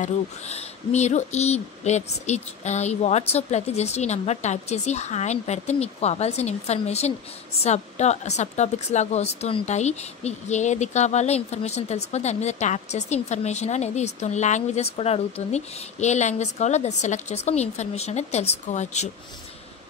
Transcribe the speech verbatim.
మీరు ఈ వెబ్స్ ఈ వాట్సాప్లో అయితే జస్ట్ ఈ నెంబర్ టైప్ చేసి హాయ్ అని పెడితే మీకు కావాల్సిన ఇన్ఫర్మేషన్ సబ్ టా సబ్ టాపిక్స్ లాగా వస్తుంటాయి. మీకు ఏది కావాలో ఇన్ఫర్మేషన్ తెలుసుకోవాలి, దాని మీద ట్యాప్ చేస్తే ఇన్ఫర్మేషన్ అనేది ఇస్తుంది. లాంగ్వేజెస్ కూడా అడుగుతుంది, ఏ లాంగ్వేజ్ కావాలో అది సెలెక్ట్ చేసుకొని మీ ఇన్ఫర్మేషన్ అనేది తెలుసుకోవచ్చు.